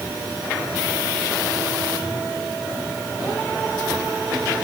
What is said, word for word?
(no speech)